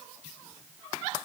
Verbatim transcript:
(no speech)